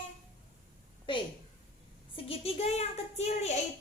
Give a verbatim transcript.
P. Segitiga yang kecil yaitu